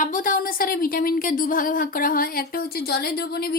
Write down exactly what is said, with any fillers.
সাব্যতা অনুসারে ভিটামিনকে দুভাগে ভাগ করা হয়। একটা হচ্ছে জলের দ্রবণে